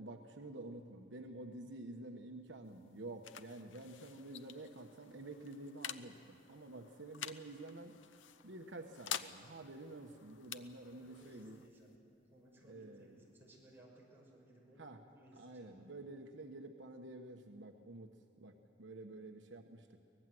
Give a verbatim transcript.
Bak şunu da unutma. Benim o diziyi izleme imkanım yok. Yani ben sen onu izlemeye kalksam emekliliğimi anladım. Ama bak senin bunu izlemen birkaç saat. Haberin olsun. Buradan onu bir söyleyeyim. Ee, seçimleri yaptıktan sonra gidip ha, aynen. Böylelikle gelip bana diyebilirsin. Bak Umut, bak böyle böyle bir şey yapmıştık.